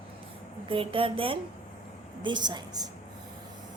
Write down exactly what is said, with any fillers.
greater than this size.